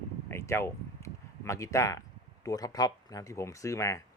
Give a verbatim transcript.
ไอ้เจ้ามากิต้าตัวท็อปๆนะครับที่ผมซื้อมา